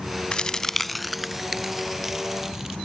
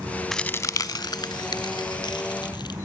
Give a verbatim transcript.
(no speech)